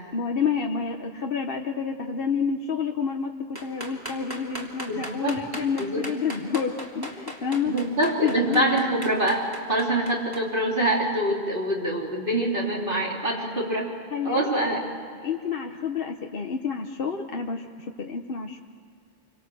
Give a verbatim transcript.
وبعدين ما هي ما هي الخبرة اللي بعد كده تاخديها منين؟ من شغلِك ومرمطتِك وتهويش بقى وجوزي بيتلزق وأنا فاهمة؟ بالضبط، بس بعد الخبرة بقى، خلاص أنا خدت خبرة وزهقت والد والد والدنيا تمام معايا، بعد الخبرة خلّي خلاص بالِك بقى. أنتِ مع الخبرة أس يعني أنتِ مع الشغل أنا باش باشوف كده، أنتِ مع الشغل